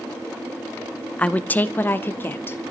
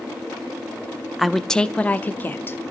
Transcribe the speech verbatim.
I would take what I could get.